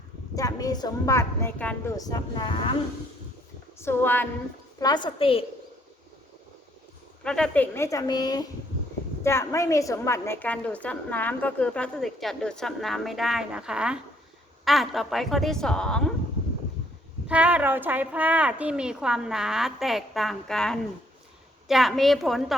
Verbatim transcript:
จะมีสมบัติในการดูดซับน้ำส่วนพลาสติกพลาสติกนี่จะมีจะไม่มีสมบัติในการดูดซับน้ำก็คือพลาสติกจะดูดซับน้ำไม่ได้นะคะอ่ะต่อไปข้อที่สองถ้าเราใช้ผ้าที่มีความหนาแตกต่างกันจะมีผลต่อ